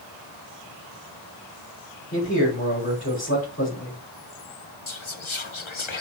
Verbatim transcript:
He appeared, moreover, to have slept pleasantly.